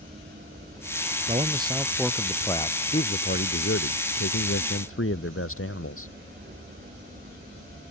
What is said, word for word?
While on the South Fork of the Platte, two of the party deserted, taking with them three of their best animals.